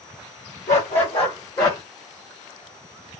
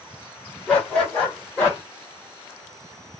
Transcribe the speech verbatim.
(no speech)